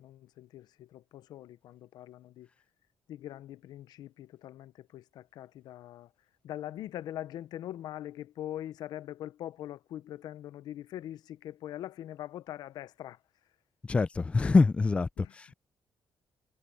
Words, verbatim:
non sentirsi troppo soli quando parlano di, di grandi principi totalmente poi staccati da- dalla vita della gente normale, che poi sarebbe quel popolo a cui pretendono di riferirsi, che poi alla fine va a votare a destra. Certo, esatto.